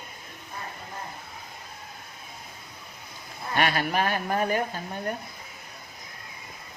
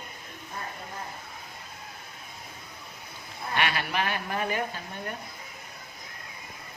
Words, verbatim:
อ่ะหันมาหันมาเร็วหันมาเร็ว